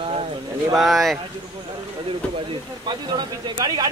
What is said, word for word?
Boy.